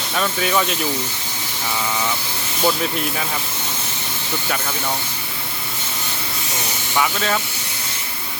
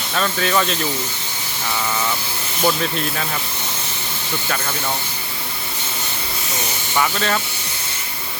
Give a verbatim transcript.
นักดนตรีก็จะอยู่บนเวทีนั้นครับสุดจัดครับพี่น้องฝากไว้ด้วยครับ